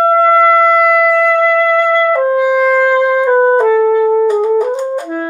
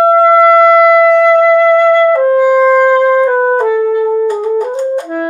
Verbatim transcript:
(no speech)